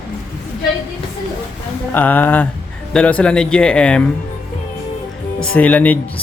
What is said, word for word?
Ah, dalawa sila ni J M. Sila ni